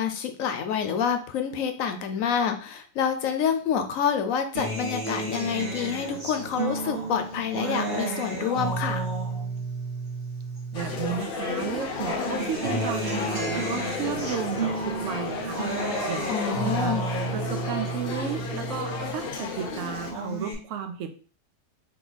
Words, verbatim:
อาชิกหลายวัยหรือว่าพื้นเพต่างกันมาก เราจะเลือกหัวข้อหรือว่าจัดบรรยากาศยังไงดีให้ทุกคนเขารู้สึกปลอดภัยและอยากมีส่วนร่วมค่ะ แบบนี้นะคะเลือกหัวข้อที่เป็นธรรมะแล้วก็เชื่อมโยงกับทุกวัยค่ะอ๋อ เช่นนะคะประสบการณ์ชีวิตแล้วก็ทักษะติดตามเคารพความเห็น